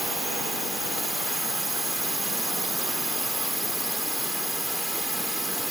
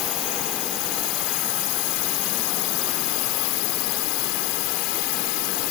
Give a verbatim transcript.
(no speech)